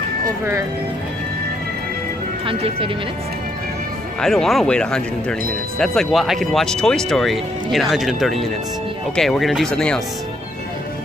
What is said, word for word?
over one hundred thirty minutes. I don't want to wait one hundred thirty minutes. That's like what I could watch Toy Story in yeah. one hundred thirty minutes. Yeah. Okay, we're gonna do something else.